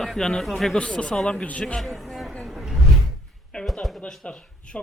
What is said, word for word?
Yani Pegasus'a sağlam gidecek. Evet arkadaşlar, çok